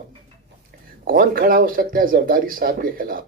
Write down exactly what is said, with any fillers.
कौन खड़ा हो सकता है जरदारी साहब के खिलाफ?